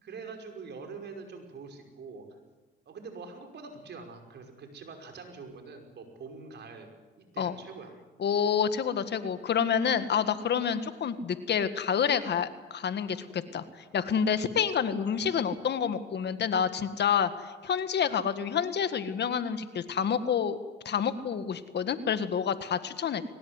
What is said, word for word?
그래가지고 여름에는 좀 더울 수 있고, 어, 근데 뭐 한국보다 덥진 않아. 그래서 그치만 가장 좋은 거는 뭐 봄, 가을, 이때가 어. 최고야. 오, 최고다, 최고. 그러면은, 아, 나 그러면 조금 늦게 가을에 가, 가는 게 좋겠다. 야, 근데 스페인 가면 음식은 어떤 거 먹고 오면 돼? 나 진짜 현지에 가가지고 현지에서 유명한 음식들 다 먹고, 다 먹고 오고 싶거든? 그래서 너가 다 추천해.